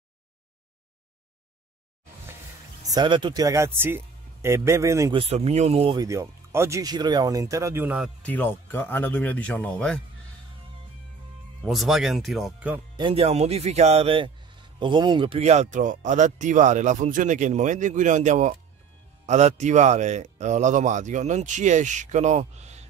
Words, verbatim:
Salve a tutti ragazzi e benvenuti in questo mio nuovo video. Oggi ci troviamo all'interno di una T-Roc anno duemiladiciannove, Volkswagen T-Roc, e andiamo a modificare o comunque più che altro ad attivare la funzione che nel momento in cui noi andiamo ad attivare uh, l'automatico non ci escono